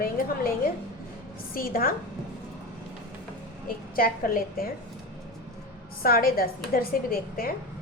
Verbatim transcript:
लेंगे हम लेंगे सीधा, एक चेक कर लेते हैं, साढ़े दस। इधर से भी देखते हैं